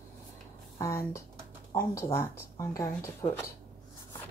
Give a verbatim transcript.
and onto that I'm going to put